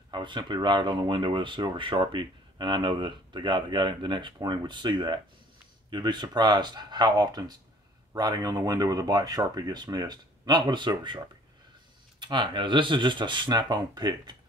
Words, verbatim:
I would simply write it on the window with a silver Sharpie, and I know that the guy that got it the next morning would see that. You'd be surprised how often writing on the window with a black Sharpie gets missed. Not with a silver Sharpie. Alright guys, this is just a snap-on pick.